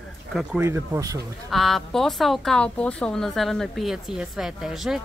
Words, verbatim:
Kako ide posao? A posao kao posao na zelenoj pijaci je sve teže.